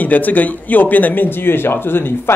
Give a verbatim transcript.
你的这个右边的面积越小，就是你泛